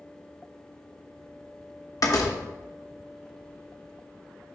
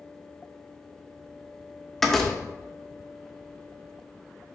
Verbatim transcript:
(no speech)